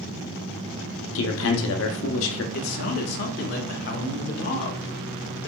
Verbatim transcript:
He repented of their foolish curiosity. It sounded something like the howling of the dog.